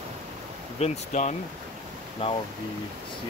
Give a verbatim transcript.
Vince Dunn, now of the